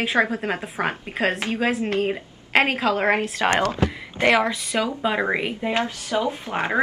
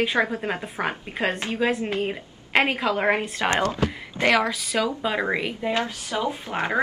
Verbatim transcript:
make sure I put them at the front because you guys need any color, any style. They are so buttery. They are so flattering.